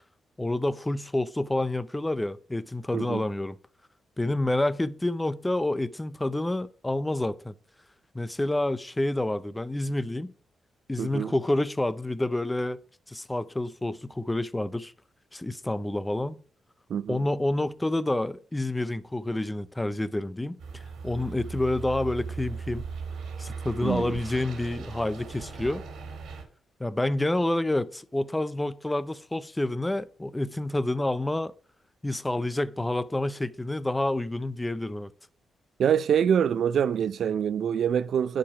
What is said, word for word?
Orada full soslu falan yapıyorlar ya. Etin Hı tadını hı. alamıyorum. Benim merak ettiğim nokta o etin tadını alma zaten. Mesela şey de vardır. Ben İzmirliyim. Hı İzmir hı. kokoreç vardır. Bir de böyle işte salçalı soslu kokoreç vardır. İşte İstanbul'da falan. Hı O, hı. no- o noktada da İzmir'in kokorecini tercih ederim diyeyim. Onun eti böyle daha böyle kıyım kıyım işte tadını Hmm. alabileceğim bir halde kesiliyor. Ya ben genel olarak evet o tarz noktalarda sos yerine o etin tadını almayı sağlayacak baharatlama şeklini daha uygunum diyebilirim, evet. Ya şey gördüm hocam geçen gün, bu yemek konusu